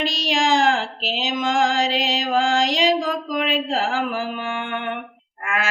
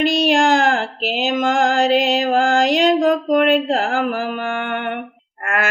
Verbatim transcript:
કેમ રે વાય ગોકુળ ગામમાં